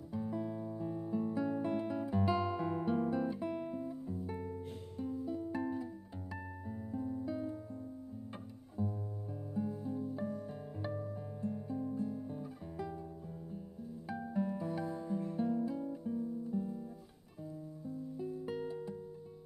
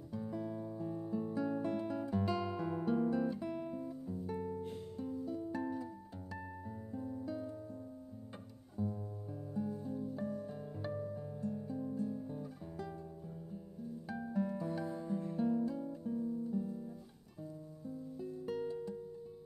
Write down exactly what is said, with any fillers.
(no speech)